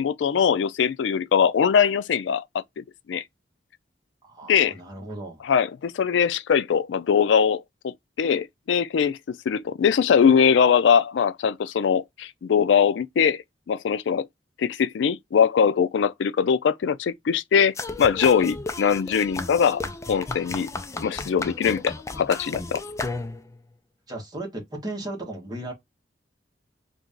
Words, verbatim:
ごとの予選というよりかは、オンライン予選があってですね。で、なるほど。はい。で、それでしっかりと、まあ、動画を撮って、で、提出すると。で、そしたら運営側が、まあ、ちゃんとその動画を見て、まあ、その人が適切にワークアウトを行っているかどうかっていうのをチェックして、まあ、上位何十人かが本戦に出場できるみたいな形になってます。じゃあ、それってポテンシャルとかも ブイアール